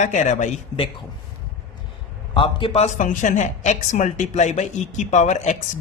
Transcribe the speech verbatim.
क्या कह रहा है भाई, देखो आपके पास फंक्शन है x मल्टीप्लाई बाई ई की पावर x